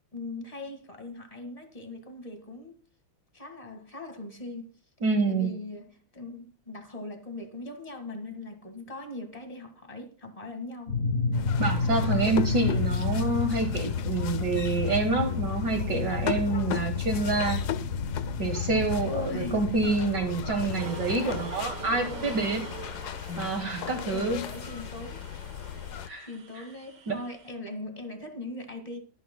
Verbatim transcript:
Ừm, hay gọi điện thoại nói chuyện về công việc cũng khá là khá là thường xuyên. Tại Ừ. vì ờ, đặc thù là công việc cũng giống nhau mà, nên là cũng có nhiều cái để học hỏi học hỏi lẫn nhau. Bảo sao thằng em chị nó hay kể ừ, về em lắm, nó hay kể là em là chuyên gia về sale ở cái công ty ngành trong ngành giấy của nó, ai cũng biết đến à, các thứ. Khiêm tốn, khiêm tốn đấy. Đấy. Thôi em lại em lại thích những người i tê.